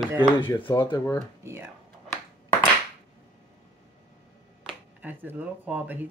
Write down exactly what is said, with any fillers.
As good as you thought they were? Yeah. That's a little claw, but he's